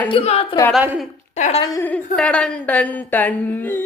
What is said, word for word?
മാത്രം